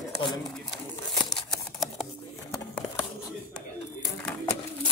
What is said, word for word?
कलम